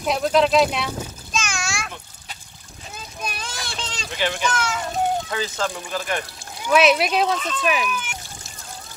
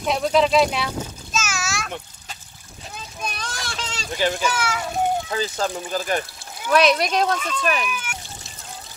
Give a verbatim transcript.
Okay, we gotta go now. Come on. Okay, okay. Hurry, Simon, we gotta go. Wait, Ricky wants to turn.